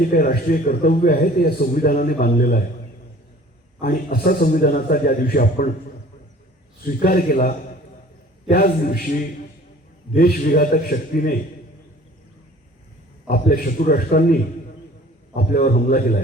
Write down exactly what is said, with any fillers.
जे काही राष्ट्रीय कर्तव्य आहे ते या संविधानाने बांधलेलं आहे आणि असा संविधानाचा ज्या दिवशी आपण स्वीकार केला त्याच दिवशी देशविघातक शक्तीने आपल्या शत्रू राष्ट्रांनी आपल्यावर हमला केला.